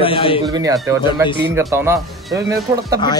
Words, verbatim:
बिल्कुल भी नहीं आते, और जब मैं क्लीन करता हूँ ना तो मेरे थोड़ा तब भी